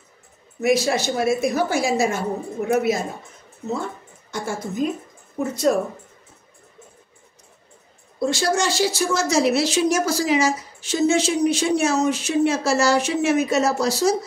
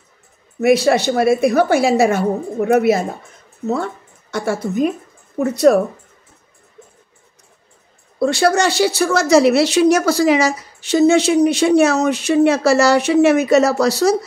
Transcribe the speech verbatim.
मेष राशीमध्ये तेव्हा पहिल्यांदा राहू रवी आला. मग आता तुम्ही पुढचं वृषभ राशीत सुरुवात झाली म्हणजे शून्यापासून येणार. शून्य शून्य शून्य अंश शून्य कला शून्य विकलापासून